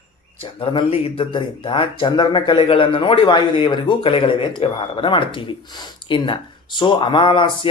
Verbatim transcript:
ಚಂದ್ರನಲ್ಲಿ ಇದ್ದದ್ದರಿಂದ ಚಂದ್ರನ ಕಲೆಗಳನ್ನು ನೋಡಿ ವಾಯುದೇವರಿಗೂ ಕಲೆಗಳಿವೆ ಅಂತ ವ್ಯವಹಾರವನ್ನು ಮಾಡ್ತೀವಿ. ಇನ್ನು ಸೋ ಅಮಾವಾಸ್ಯ